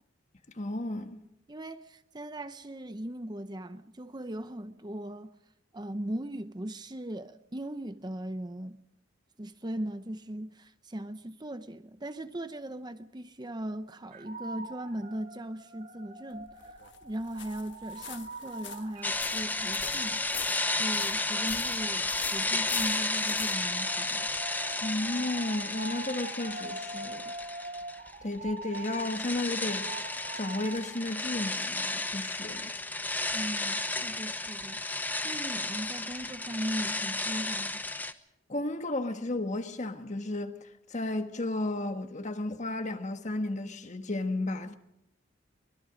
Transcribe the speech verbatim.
哦，因为加拿大是移民国家嘛，就会有很多呃母语不是英语的人，所以呢，就是想要去做这个，但是做这个的话，就必须要考一个专门的教师资格证，然后还要这上课，然后还要去培训，所以时间会比之前的这个会长时间。嗯，那这个确实是，得得得要相当于得掌握一个新的技能去学。嗯，是的，是的。那你们在工作方面有什么计划吗？工作的话，其实我想就是在这，我我打算花两到三年的时间吧，